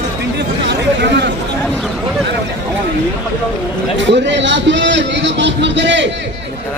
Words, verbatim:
लातूर, ಈಗ ಪಾಸ್ ಮಾಡ್ತಾರೆ.